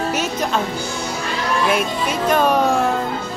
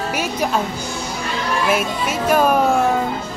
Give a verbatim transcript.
Picture. Ay. Wait, picture.